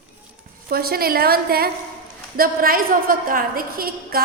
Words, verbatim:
Question eleventh है the price of a car. देखिए एक कार